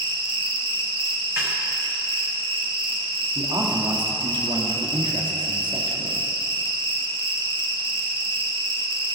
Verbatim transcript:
He often wants to teach one who interests him sexually.